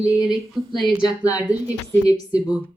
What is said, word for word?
Kutlayacaklardır, hepsi hepsi bu.